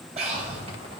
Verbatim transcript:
(no speech)